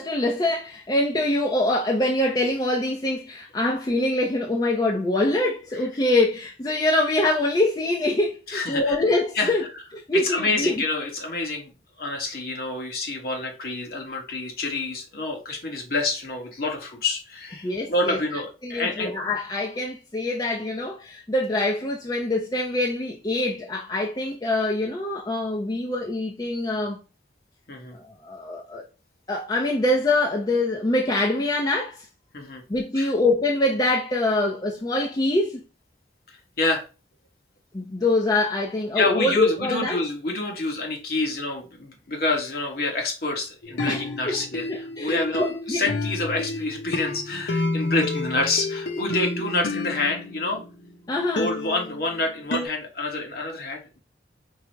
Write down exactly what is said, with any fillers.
to listen into you uh, when you're telling all these things, I'm feeling like, you know, oh my god, wallets? Okay. So, you know, we have only seen wallets. Yeah, it's amazing, you know, it's amazing. Honestly, you know, you see walnut trees, almond trees, cherries. You know, Kashmir is blessed, you know, with a lot of fruits. Yes, lot of, yes, you know, and, absolutely. and I, I can say that, you know, the dry fruits when this time when we ate, I, I think, uh, you know, uh, we were eating. Uh, mhm, uh, uh, I mean, there's a there's macadamia nuts mhm. which you open with that uh, small keys. Yeah, Those are, I think, oh, yeah. We what do you use we call don't that? use we don't use any keys, you know, because you know we are experts in breaking nuts here. We have, you know, centuries of exp- experience in breaking the nuts. We take two nuts in the hand, you know, Uh-huh. hold one one nut in one hand, another in another hand,